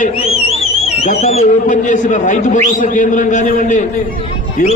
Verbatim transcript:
గతంలో ఓపెన్ చేసిన రైతు భరోసా కేంద్రం కానివ్వండి,